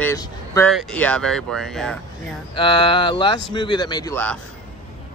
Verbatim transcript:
Very, yeah, very boring, yeah. Yeah. Uh, last movie that made you laugh?